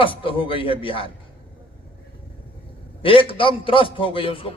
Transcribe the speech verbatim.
त्रस्त हो गई है बिहार की, एकदम त्रस्त हो गई है। उसको